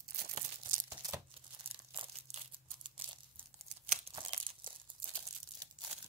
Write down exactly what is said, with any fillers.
(no speech)